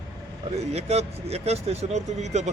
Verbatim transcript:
अरे एकाच एकाच स्टेशनवर तुम्ही इथे